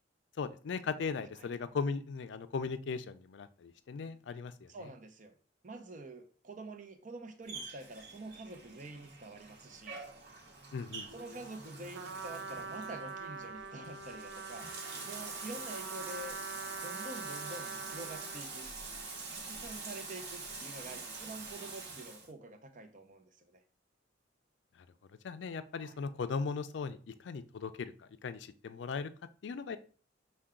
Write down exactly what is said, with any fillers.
そうですね、家庭内でそれがコミュニね、あの、コミュニケーションにもなったりしてね、ありますよそうなね。んですよ。まず、子供に子供ひとりに伝えたら、その家族全員に伝わりますしうんうん。その家族全員に伝わったら、またご近所に伝わったりだとか、もういろんな影響で、どんどんどんどん広がっていく、拡散されていくっていうのが一番子供っていうのは効果が高いと思うんですよね。なるほど。じゃあね、やっぱりその子供の層にいかに届けるか、いかに知ってもらえるかっていうのが